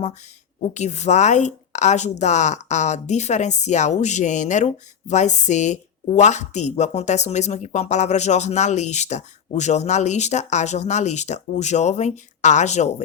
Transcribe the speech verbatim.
o que vai ajudar a diferenciar o gênero vai ser o artigo. Acontece o mesmo aqui com a palavra jornalista. O jornalista, a jornalista. O jovem, a jovem.